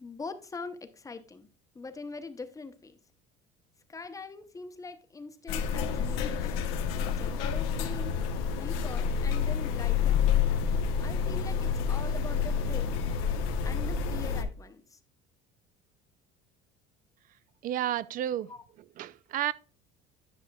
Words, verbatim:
Both sound exciting, but in very different ways. Skydiving seems like instant adrenaline, parachute, leapfrog, and then glide down. I feel like it's all about the thrill and the fear at once. Yeah, true.